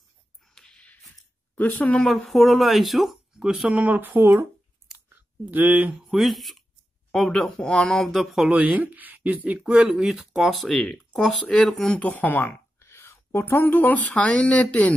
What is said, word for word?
Question number four holo aisu. Question number four, the which of the one of the following is equal with cos A? Cos A er konto saman. Prothom to hol sin A tan